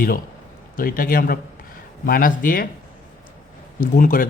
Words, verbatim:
Zero. তো এটাকে আমরা মাইনাস দিয়ে গুণ করে